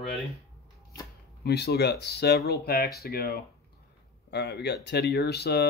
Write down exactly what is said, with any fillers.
Ready? We still got several packs to go. All right, we got Teddy Ursa.